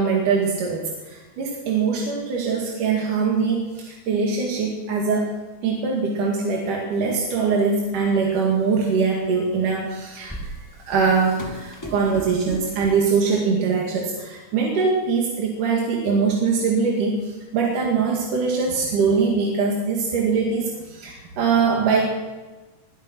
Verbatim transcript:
mental disturbance. These emotional pressures can harm the relationship as a people becomes like a less tolerance and like a more reactive in a uh, conversations and the social interactions. Mental peace requires the emotional stability, but the noise pollution slowly weakens these stabilities uh, by